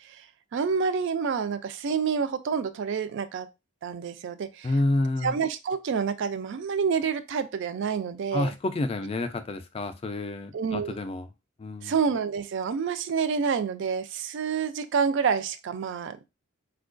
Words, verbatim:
あんまり、まあ、なんか睡眠はほとんど取れなかったんですよ。で、うー私あんまりん。飛行機の中でもあんまり寝れるタイプではないのあ、飛で、行機の中でも寝れなかったですか？それうん、後でも。うん。そうなんですよ。あんまし寝れないので、数時間ぐらいしか、まあ、